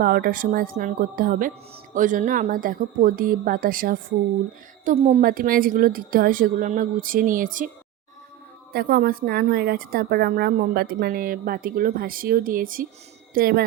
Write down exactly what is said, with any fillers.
বারোটার সময় স্নান করতে হবে। ওই জন্য আমার দেখো প্রদীপ, বাতাসা, ফুল, তো মোমবাতি মানে যেগুলো দিতে হয় সেগুলো আমরা গুছিয়ে নিয়েছি। দেখো আমার স্নান হয়ে গেছে, তারপর আমরা মোমবাতি মানে বাতিগুলো ভাসিয়েও দিয়েছি। তো এবার